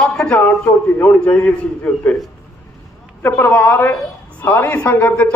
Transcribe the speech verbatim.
ਅੱਖ ਜਾਣ ਝੋਚੀ ਹੋਣੀ ਚਾਹੀਦੀ ਇਸ ਚੀਜ਼ ਦੇ ਉੱਤੇ ਤੇ ਪਰਿਵਾਰ ਸਾਰੀ ਸੰਗਤ ਦੇ